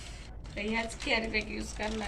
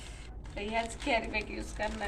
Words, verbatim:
तर ह्याच carry bag use करणार